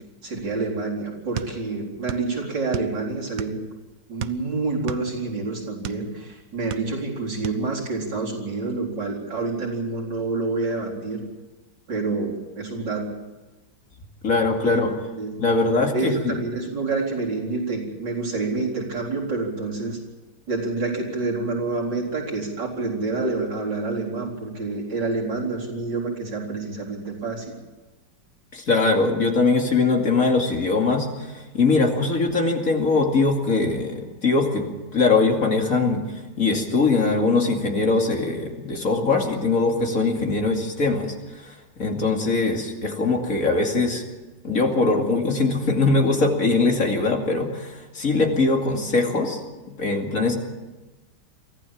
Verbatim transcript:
sería Alemania, porque me han dicho que de Alemania salen muy buenos ingenieros también. Me han dicho que inclusive más que de Estados Unidos, lo cual ahorita mismo no lo voy a debatir, pero es un dato. Claro, claro. La verdad es De que hecho, también es un lugar al que me, irte- me gustaría irme de intercambio, pero entonces ya tendría que tener una nueva meta que es aprender a, ale- a hablar alemán, porque el alemán no es un idioma que sea precisamente fácil. claro, yo también estoy viendo el tema de los idiomas. Y mira, justo yo también tengo tíos que, tíos que, claro, ellos manejan y estudian algunos ingenieros eh, de software y tengo dos que son ingenieros de sistemas. Entonces, es como que a veces yo por orgullo siento que no me gusta pedirles ayuda, pero sí les pido consejos en planes